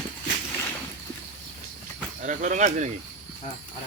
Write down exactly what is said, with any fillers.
Ada korongan sini lagi? Ah, ada.